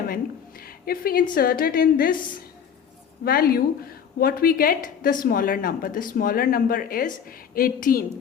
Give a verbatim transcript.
If we insert it in this value, what we get? The smaller number. The smaller number is eighteen.